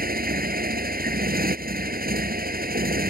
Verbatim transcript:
(no speech)